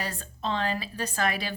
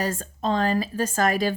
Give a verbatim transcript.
as on the side of